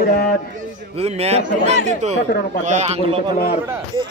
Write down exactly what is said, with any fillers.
যদি map main দিত আঙ্গুল